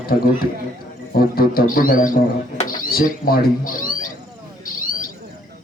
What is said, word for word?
ತೆಗೆದು ಒಂದು ಡಬ್ಬಗಳನ್ನು ಚೆಕ್ ಮಾಡಿ